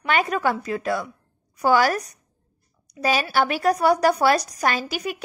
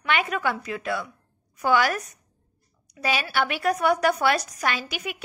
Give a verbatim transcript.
microcomputer. False. Then Abacus was the first scientific